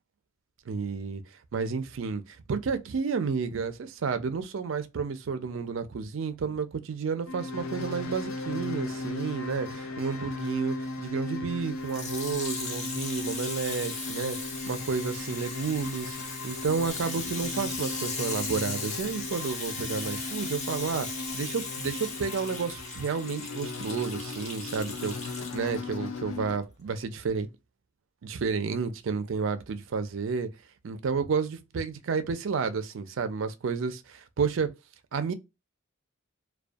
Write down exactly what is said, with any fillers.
E, mas enfim, porque aqui, amiga, você sabe, eu não sou o mais promissor do mundo na cozinha, então no meu cotidiano eu faço uma coisa mais basiquinha, assim, né? Um hamburguinho de grão de bico, um arroz, um ovinho, uma omelete, né? Uma coisa assim, legumes. Então acabo que não faço umas coisas tão elaboradas. E aí quando eu vou pegar no iFood, eu falo, ah, deixa eu, deixa eu pegar um negócio realmente gostoso, assim, sabe? Que eu, né, que eu, que eu vá, vai ser diferente diferente, que eu não tenho hábito de fazer. Então eu gosto de, pe- de cair pra esse lado, assim, sabe? Umas coisas. Poxa, a, mi-